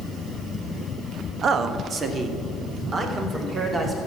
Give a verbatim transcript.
"Oh," said he, "I come from Paradise